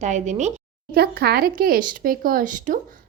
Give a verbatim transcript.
ಇದ್ದೀನಿ. ಈಗ ಖಾರಕ್ಕೆ ಎಷ್ಟು ಬೇಕೋ ಅಷ್ಟು